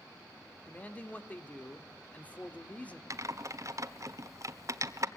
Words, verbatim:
demanding what they do, and for the reason